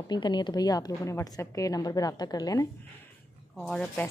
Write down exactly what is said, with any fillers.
shopping करनी है तो भैया आप लोगों ने व्हाट्सएप के नंबर पर रब्ता कर लेना और पैसे